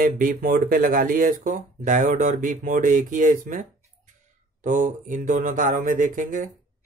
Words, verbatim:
Beep mode पे लगा लिया इसको। डायोड और बीप मोड एक ही है इसमें, तो इन दोनों तारों में देखेंगे